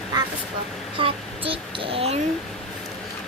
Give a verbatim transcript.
Tapos po, hot chicken.